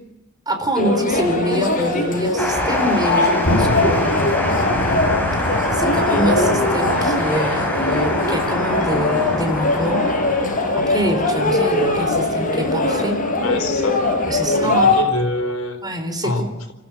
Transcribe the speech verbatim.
Après, on nous dit que c'est le meilleur, le meilleur système, mais je pense que c'est quand même un système qui, euh, qui a quand même des, des manquements. Après, tu vas dire, il n'y a aucun système qui est parfait. Ouais, c'est ça. C'est ça. Le... Ouais, c'est oh.